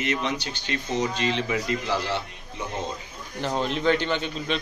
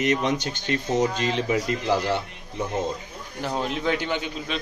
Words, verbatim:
ये one sixty four G liberty plaza Lahore Lahore liberty market